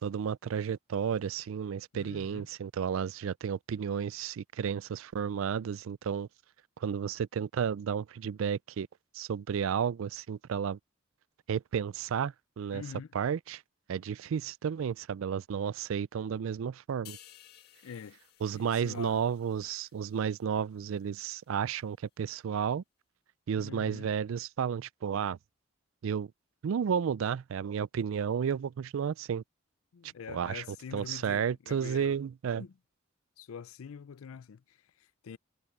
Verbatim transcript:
toda uma trajetória, assim, uma Uhum. experiência, então elas já têm opiniões e crenças formadas, então quando você tenta dar um feedback sobre algo, assim, para ela repensar nessa Uhum. parte, é difícil também, sabe? Elas não aceitam da mesma forma. É, Os mais isso. novos, os mais novos, eles acham que é pessoal, e os mais Uhum. velhos falam, tipo, ah, eu não vou mudar, é a minha opinião e eu vou continuar assim. É, Tipo, é a acham que estão síndrome de certos e Gabriela. é, Sou assim e vou continuar assim.